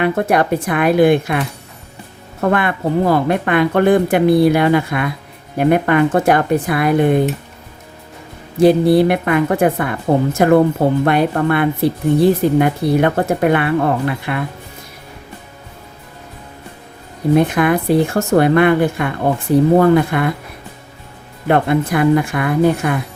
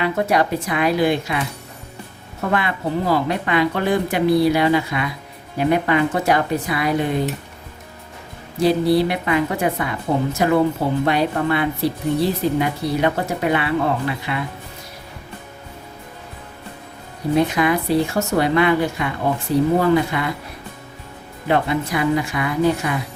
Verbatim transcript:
ปางก็จะเอาไปใช้เลยค่ะเพราะว่าผมหงอกแม่ปางก็เริ่มจะมีแล้วนะคะเดี๋ยวแม่ปางก็จะเอาไปใช้เลยเย็นนี้แม่ปางก็จะสระผมชโลมผมไว้ประมาณ สิบถึงยี่สิบ นาทีแล้วก็จะไปล้างออกนะคะเห็นไหมคะสีเขาสวยมากเลยค่ะออกสีม่วงนะคะดอกอัญชันนะคะเนี่ยค่ะ